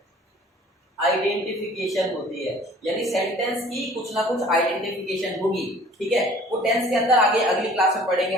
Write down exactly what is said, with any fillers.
Identification होती है, यानी सेंटेंस की कुछ ना कुछ आइडेंटिफिकेशन होगी, ठीक है। वो टेंस के अंदर आगे अगली क्लास में पढ़ेंगे।